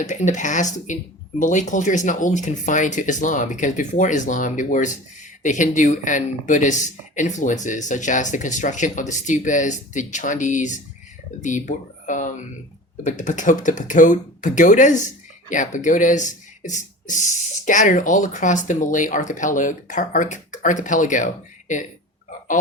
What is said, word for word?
in the past, in, Malay culture is not only confined to Islam, because before Islam there was the Hindu and Buddhist influences, such as the construction of the stupas, the chandis, the um, the the, pagoda, the pagoda, pagodas, yeah, pagodas. It's scattered all across the Malay archipelago, arch, archipelago. It,